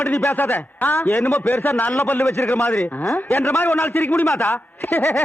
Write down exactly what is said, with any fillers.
நீ பேசாத என்னமோ பெருசா நல்ல பல்லு வச்சிருக்கிற மாதிரி என்ற மாதிரி ஒரு நாள் சிரிக்க முடியுமாதா